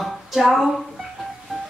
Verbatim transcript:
Ciao.